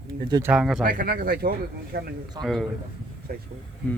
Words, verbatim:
เห็นเจ้าช้างก็ใส่ไม่คันนั้นก็ใส่โชคอีกคันนึงเออใส่โชค